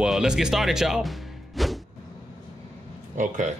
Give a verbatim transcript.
Well, let's get started, y'all. Okay.